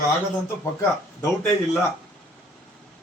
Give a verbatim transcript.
ಆಗೋದಂತೂ ಪಕ್ಕ, ಡೌಟೇ ಇಲ್ಲ.